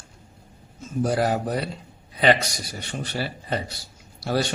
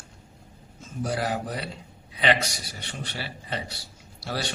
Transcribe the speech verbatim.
બરાબર એક્સ છે. શું છે? એક્સ. હવે